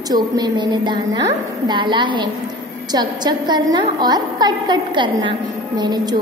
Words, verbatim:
चोक में मैंने दाना डाला है। चक चक करना और कट कट करना। मैंने चोक